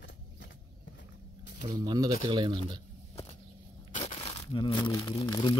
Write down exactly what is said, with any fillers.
അവിടെ മണ്ണ് തട്ടി കളയുന്നുണ്ട്. അങ്ങനെ നമ്മൾ ഉറുമ്പ്